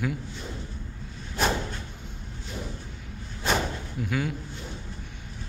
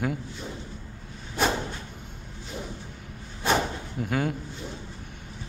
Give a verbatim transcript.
Mm-hmm. Mm-hmm.